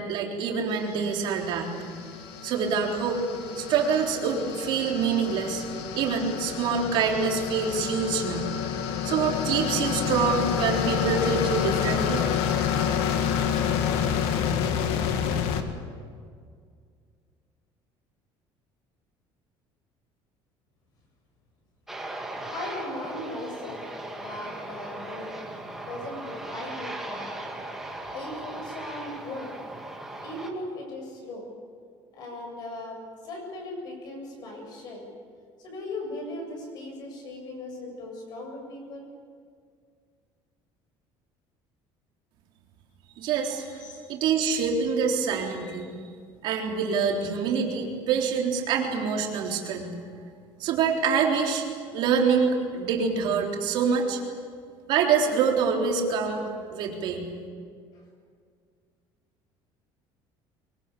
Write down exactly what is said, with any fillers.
like even when days are dark. So without hope, struggles would feel meaningless. Even small kindness feels huge now. So what keeps you strong when people treat you differently? I remind myself that the world doesn't define me from any strong word, even if it is slow. And uh, self-belief becomes my shield. So, do you believe the space is shaping us into stronger people? Yes, it is shaping us silently, and we learn humility, patience, and emotional strength. So, but I wish learning didn't hurt so much. Why does growth always come with pain?